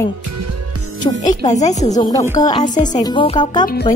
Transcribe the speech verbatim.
Chúng X và Z sử dụng động cơ a xê sạc vô cao cấp với